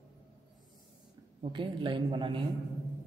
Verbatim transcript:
Okay, line बनानी है।